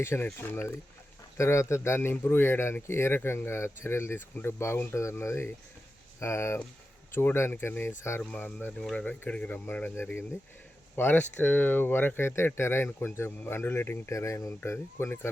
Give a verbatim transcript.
Condition ఎట్లున్నది, తర్వాత దాన్ని ఇంప్రూవ్ చేయడానికి ఏ రకంగా చర్యలు తీసుకుంటే బాగుంటుంది అన్నది చూడడానికని సార్ మా అందరినీ కూడా ఇక్కడికి రమ్మనడం జరిగింది. ఫారెస్ట్ వరకు అయితే టెరైన్ కొంచెం అండులేటింగ్ టెరైన్ ఉంటుంది, కొన్ని